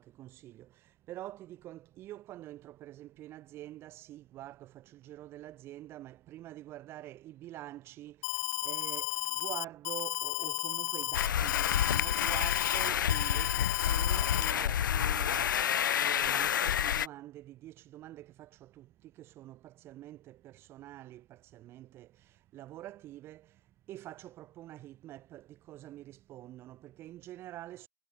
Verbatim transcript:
che consiglio. Però ti dico, io quando entro per esempio in azienda, sì, guardo, faccio il giro dell'azienda, ma prima di guardare i bilanci eh, guardo o, o comunque i dati, guardo le domande di dieci domande che faccio a tutti, che sono parzialmente personali, parzialmente lavorative, e faccio proprio una heat map di cosa mi rispondono, perché in generale